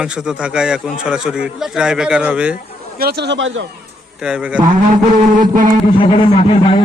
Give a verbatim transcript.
মাংস তো থাকায় এখন সরাসরি ট্রাই বেকার হবে। ট্রাই বেকার